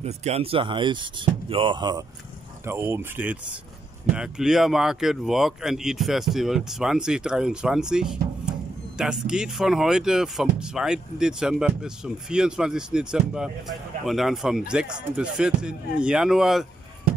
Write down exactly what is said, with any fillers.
Das Ganze heißt, ja, da oben steht's, na, Clear Market Walk and Eat Festival zwanzig dreiundzwanzig. Das geht von heute vom zweiten Dezember bis zum vierundzwanzigsten Dezember und dann vom sechsten bis vierzehnten Januar